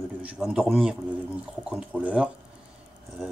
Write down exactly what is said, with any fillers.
je vais endormir le microcontrôleur. Euh,